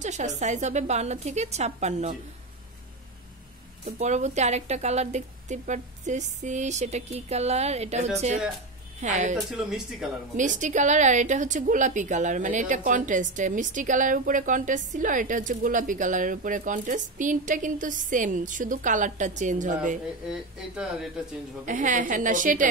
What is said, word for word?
Size হবে বান্ন থেকে ছাপ্পান্ন। তো পরবর্তী আরেকটা কালার দেখতে পাচ্ছি, সেটা কি কালার? এটা হচ্ছে হ্যাঁ এটা ছিল মিষ্টি কালার, মিষ্টি কালার, আর এটা হচ্ছে গোলাপি কালার, মানে এটা কন্ট্রাস্ট। মিষ্টি কালারের উপরে কন্ট্রাস্ট ছিল, আর এটা হচ্ছে গোলাপি কালারের উপরে কন্ট্রাস্ট। প্রিন্টটা কিন্তু সেম, শুধু কালারটা চেঞ্জ হবে। এটা এটা চেঞ্জ হবে। হ্যাঁ হ্যাঁ না সেটা